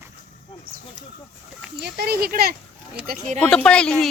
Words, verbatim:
ये तरी इकडे कुठं पळाली ही?